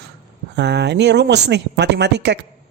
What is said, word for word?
Nah, ini rumus nih, matematika